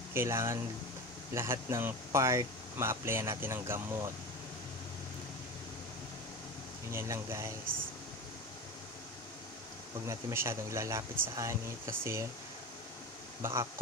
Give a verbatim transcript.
kailangan lahat ng part ma-applyan natin ng gamot. Yun lang guys. Huwag natin masyadong ilalapit sa anit kasi baka